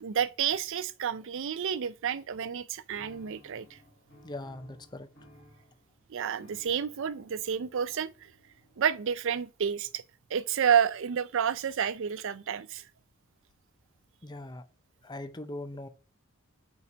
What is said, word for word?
The taste is completely different when it's handmade, right? Yeah, that's correct. Yeah, the same food, the same person, but different taste. It's uh, in the process, I feel sometimes. Yeah, I too don't know.